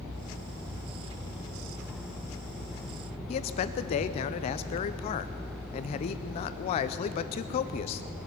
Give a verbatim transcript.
He had spent the day down at Asbury Park, and had eaten not wisely but too copiously.